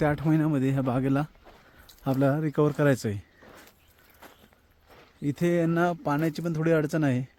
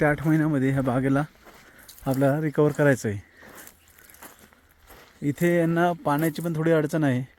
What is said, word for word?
ते आठ महिन्यामध्ये ह्या बागेला आपल्याला रिकवर करायचं आहे. इथे यांना पाण्याची पण थोडी अडचण आहे.